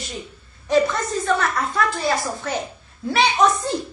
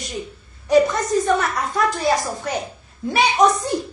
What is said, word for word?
péché. Et précisément, à fatouiller à son frère. Mais aussi,